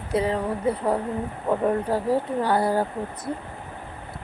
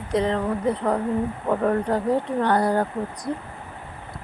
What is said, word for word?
তেলের মধ্যে সয়াবিন পটলটাকে একটু নাড়াচাড়া করছি।